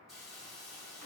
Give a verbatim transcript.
(no speech)